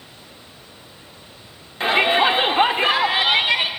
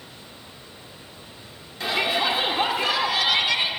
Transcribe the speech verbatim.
(no speech)